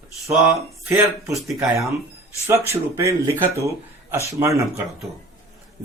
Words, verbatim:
स्वफेयर पुस्तिकायां स्वच्छरूपेण लिखतु स्मरणं करोतु।